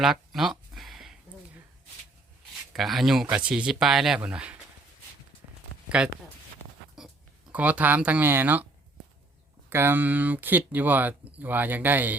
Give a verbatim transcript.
รักเนาะกะอายุกะสี่สิบปลายแล้วเพิ่นว่ากะขอถามทางแม่เนาะกะคิดอยู่ว่าว่าอยากได้